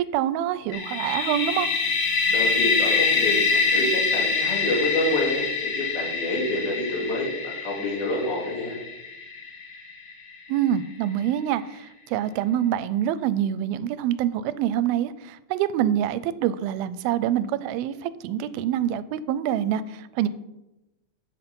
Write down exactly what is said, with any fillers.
biết đâu nó hiệu quả hơn đúng không? Đôi khi đổi góc nhìn hoặc thử cách làm trái ngược với thói quen sẽ giúp bạn dễ tìm ra ý tưởng mới và không đi theo lối mòn đó nha. Ừm, đồng ý á nha. Trời ơi, cảm ơn bạn rất là nhiều về những cái thông tin hữu ích ngày hôm nay á. Nó giúp mình giải thích được là làm sao để mình có thể phát triển cái kỹ năng giải quyết vấn đề nè, rồi những